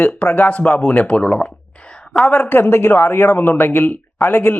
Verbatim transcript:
പ്രകാശ് ബാബുവിനെ പോലുള്ളവർ. അവർക്ക് എന്തെങ്കിലും അറിയണമെന്നുണ്ടെങ്കിൽ അല്ലെങ്കിൽ